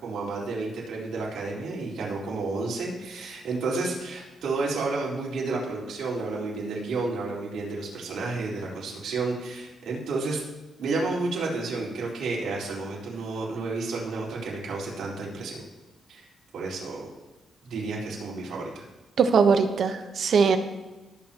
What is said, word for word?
como a más de veinte premios de la Academia y ganó como once. Entonces, todo eso habla muy bien de la producción, habla muy bien del guión, habla muy bien de los personajes, de la construcción. Entonces, me llamó mucho la atención y creo que hasta el momento no, no he visto alguna otra que me cause tanta impresión. Por eso diría que es como mi favorita. Tu favorita, sí.